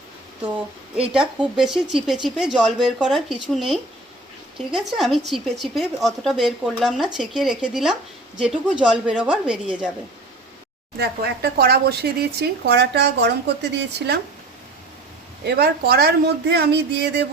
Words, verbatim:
তো এইটা খুব বেশি চিপে চিপে জল বের করার কিছু নেই, ঠিক আছে। আমি চিপে চিপে অতটা বের করলাম না, ছেঁকে রেখে দিলাম, যেটুকু জল বেরোবার বেরিয়ে যাবে। দেখো একটা কড়া বসিয়ে দিয়েছি, কড়াটা গরম করতে দিয়েছিলাম। এবার কড়ার মধ্যে আমি দিয়ে দেব